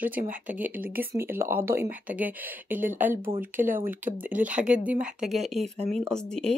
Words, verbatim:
أسرتي محتاجاه، اللي جسمي اللي أعضائي محتاجاه، اللي القلب والكلى والكبد اللي الحاجات دي محتاجاه ايه. فاهمين قصدي ايه؟